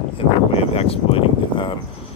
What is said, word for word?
and their way of exploiting um,